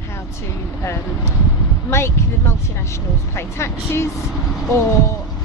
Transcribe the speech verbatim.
how to um, make the multinationals pay taxes, or